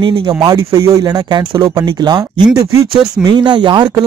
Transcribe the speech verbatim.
நீங்க மாடிஃபையோ இல்லனா கேன்சலோ பண்ணிக்கலாம். இந்த ஃபீச்சர்ஸ் மெயினா யாருக்கெல்லாம்